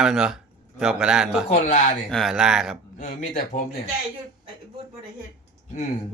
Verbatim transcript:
มันบ่จอบกระดานบ่ทุกคนลาเนี่ยอ่าลาครับเออมีแต่ผมเนี่ยใจหยุดบุญบ่ได้เฮ็ดอืม